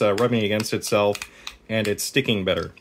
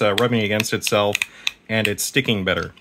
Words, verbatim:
uh, rubbing against itself, and it's sticking better.